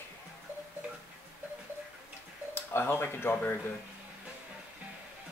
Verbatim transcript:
I hope I can draw very good.